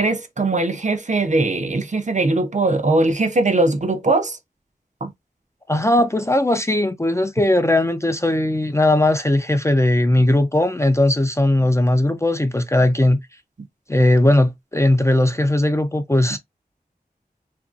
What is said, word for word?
eres como el jefe de, el jefe de grupo o el jefe de los grupos. Ajá, pues algo así, pues es que realmente soy nada más el jefe de mi grupo, entonces son los demás grupos y pues cada quien, eh, bueno, entre los jefes de grupo, pues